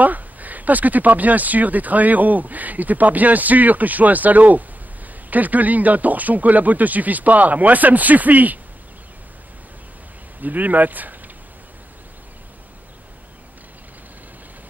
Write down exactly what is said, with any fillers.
Parce que t'es pas bien sûr d'être un héros. Et t'es pas bien sûr que je sois un salaud. Quelques lignes d'un torchon collabo te suffisent pas. À moi, ça me suffit. Dis-lui, Matt.